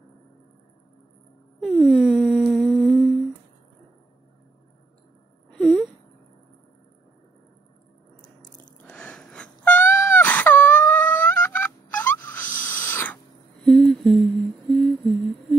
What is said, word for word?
Hmm. Hmm? Hmm. Hmm. Hmm.